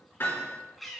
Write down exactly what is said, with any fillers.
(no speech)